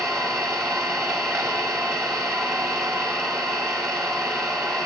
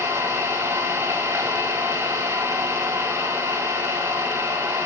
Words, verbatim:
(no speech)